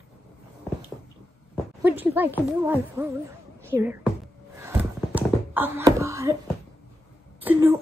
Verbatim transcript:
Would you like a new iPhone? Here. Oh my god. The new